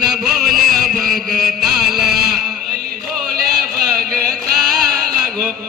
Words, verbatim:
भोल्या भगताला भोल्या भगताला गो